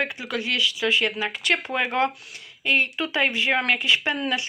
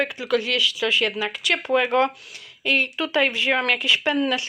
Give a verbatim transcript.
tylko zjeść coś jednak ciepłego. I tutaj wzięłam jakieś penne